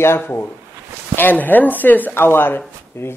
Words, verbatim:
Therefore, enhances our